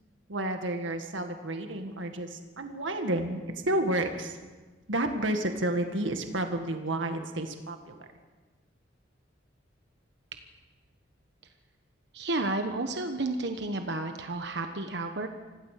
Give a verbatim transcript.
Whether you're celebrating or just unwinding, it still works. That versatility is probably why it stays popular. Yeah, I've also been thinking about how happy hour